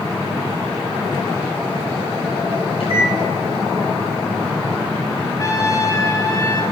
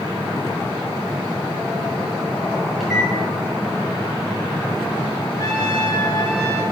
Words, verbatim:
(no speech)